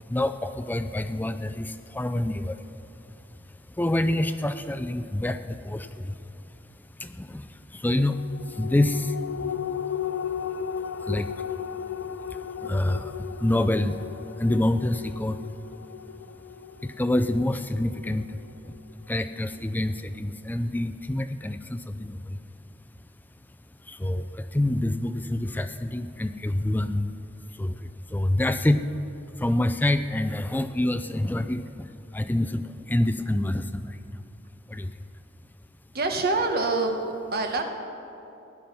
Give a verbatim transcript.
now occupied by the Wadaris' former neighbor, providing a structural link back to the core story. So you know this like novel and the mountains echo, it covers the most significant characters, events, settings, and the thematic connections of the novel. So I think this book is really fascinating and everyone should read. So that's it from my side, and I hope you also enjoyed it. I think we should end this conversation right now. What do you think? Yeah, sure. Uh, I love